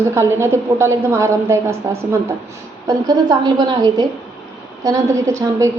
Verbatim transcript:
जर खाल्ले ना ते पोटाला एकदम आरामदायक असतं असं म्हणतात, पण खरं चांगलं पण आहे ते. त्यानंतर इथे छानपैकी